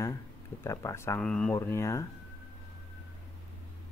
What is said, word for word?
Kita pasang murnya.